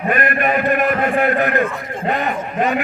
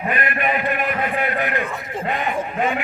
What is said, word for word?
पर्यंत आपण